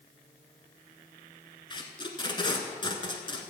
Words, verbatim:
(no speech)